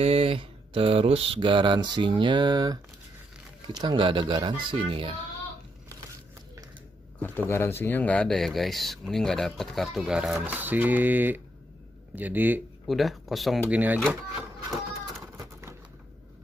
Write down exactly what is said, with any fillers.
Oke, terus garansinya kita nggak ada garansi nih ya. Kartu garansinya nggak ada ya guys. Ini nggak dapat kartu garansi. Jadi udah kosong begini aja.